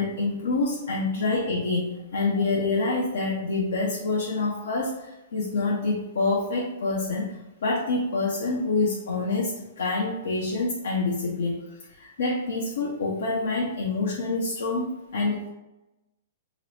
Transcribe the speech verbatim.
and improves and try again, and we realize that the best version of us is not the perfect person but the person who is honest, kind, patient, and disciplined. That peaceful open mind, emotionally strong, and